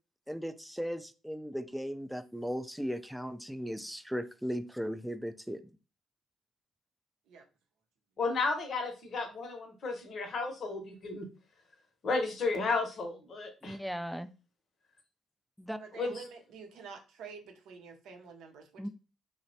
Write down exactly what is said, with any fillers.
and it says in the game that multi-accounting is strictly prohibited. Yeah. Well, now they got, if you got more than one person in your household, you can register your household, but yeah. But they limit, you cannot trade between your family members, which